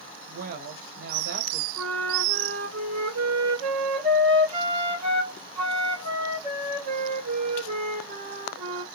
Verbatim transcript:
Well, now that was...